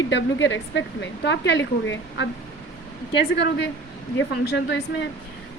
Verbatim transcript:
W के respect में, तो आप क्या लिखोगे, आप कैसे करोगे, ये फंक्शन तो इसमें है,